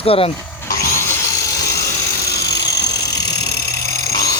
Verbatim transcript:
করেন।